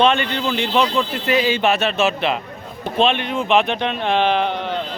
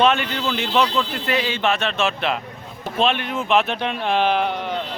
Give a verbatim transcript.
কোয়ালিটির উপর নির্ভর করতেছে এই বাজার দরটা। কোয়ালিটির উপর বাজারটা